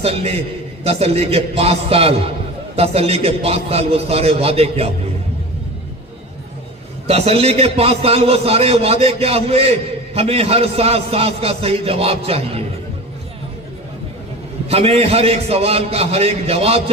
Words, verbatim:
तसल्ली तसल्ली के पांच साल तसल्ली के पांच साल वो सारे वादे क्या हुए? तसल्ली के पांच साल वो सारे वादे क्या हुए? हमें हर सांस सांस का सही जवाब चाहिए। हमें हर एक सवाल का हर एक जवाब चाहिए।